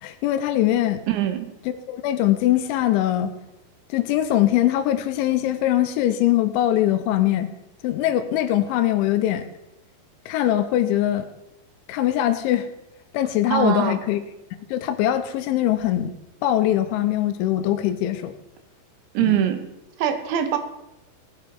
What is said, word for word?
因为它里面嗯，就是那种惊吓的，就惊悚片，它会出现一些非常血腥和暴力的画面，就那个那种画面我有点看了会觉得看不下去，但其他我都还可以啊。看，就它不要出现那种很暴力的画面，我觉得我都可以接受。嗯，太太棒。